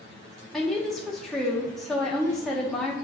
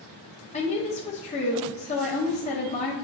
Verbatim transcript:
I knew this was true, so I only said admiringly